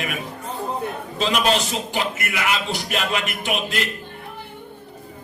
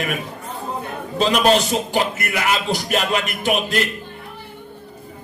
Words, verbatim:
Bon, on a un côté là, à gauche, puis à droite, il tordait.